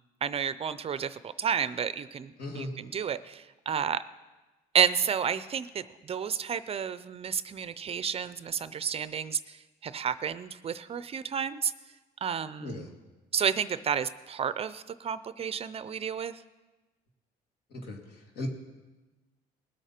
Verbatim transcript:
I know you're going through a difficult time, but you can you Mhm. can do it." Uh, and so I think that those type of miscommunications, misunderstandings have happened with her a few times. Um, Yeah. so I think that that is part of the complication that we deal with. Okay. And